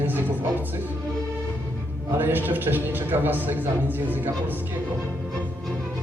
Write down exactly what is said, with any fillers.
języków obcych, ale jeszcze wcześniej czeka Was egzamin z języka polskiego.